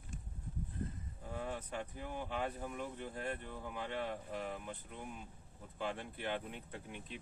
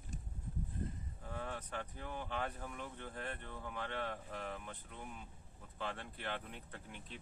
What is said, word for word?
साथियों, आज हम लोग जो है जो हमारा आ, मशरूम उत्पादन की आधुनिक तकनीकी